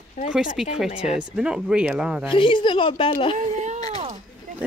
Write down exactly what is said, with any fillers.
Crispy critters. Yet? They're not real, are they? These look like Bella. No, they are.